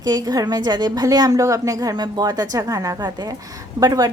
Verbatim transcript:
के घर में जाते, भले हम लोग अपने घर में बहुत अच्छा खाना खाते हैं, बट